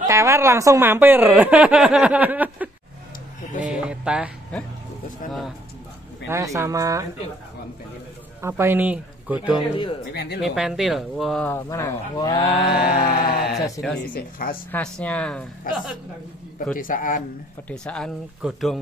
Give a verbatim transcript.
Kewer langsung mampir. Ini teh, nah, teh sama apa ini? Godong mie pentil. Wah, mana? Wah, khas khasnya. Khas pedesaan. Pedesaan godong.